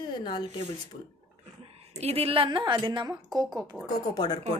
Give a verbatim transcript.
நாலு table spoon. இது இல்லைன்னா அது என்னம்மா கோகோ பவுடர் கோகோ பவுடர் போட்டு